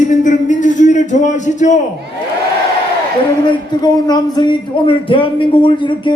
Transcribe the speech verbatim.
시민들은 민주주의를 좋아하시죠? 네. 여러분의 뜨거운 함성이 오늘 대한민국을 이렇게